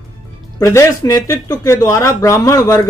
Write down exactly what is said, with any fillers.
प्रदेश नेतृत्व के द्वारा ब्राह्मण वर्ग